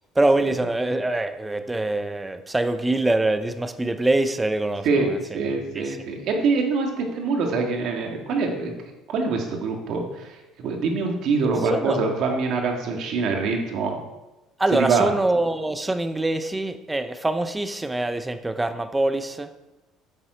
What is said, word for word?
Però quelli sono eh, eh, eh, Psycho Killer, This Must Be the Place, li conosco, Sì, sì, sì, sì, sì, sì. sì. E di- no, aspetta, mo lo sai che... Qual è, qual è questo gruppo? Dimmi un titolo, qualcosa, Sono, fammi una canzoncina, il ritmo, se ti allora, va. sono, sono inglesi, e famosissime ad esempio Karma Police,